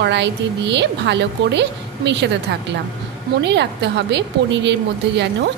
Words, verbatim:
কড়াইতে দিয়ে ভালো করে মেশাতে থাকলাম। মনে রাখতে হবে পনিরের মধ্যে যেন